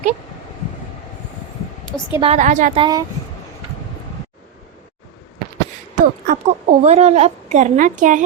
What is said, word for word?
okay, उसके बाद आ जाता है तो आपको ओवरऑल अब करना क्या है,